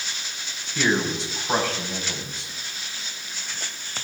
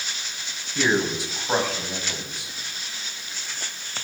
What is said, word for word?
Here was crushed in Netherlands.